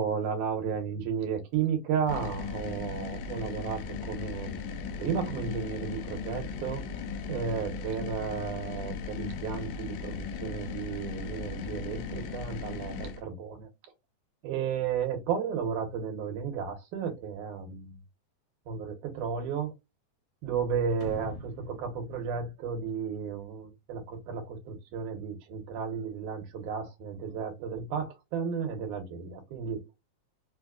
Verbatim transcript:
Ho la laurea in ingegneria chimica, ho ho lavorato come prima come ingegnere di progetto, ehm, per per impianti di produzione di di energia elettrica dal dal carbone. E e poi ho lavorato nell'oil and gas, che è un mondo del petrolio, dove sono stato capo progetto di un- della co- per la costruzione di centrali di rilancio gas nel deserto del Pakistan e dell'Algeria. Quindi